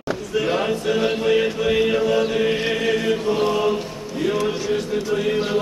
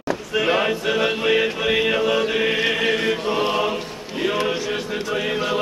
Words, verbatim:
Здрайся на Твоє творіння, владико, і очисти Твоїм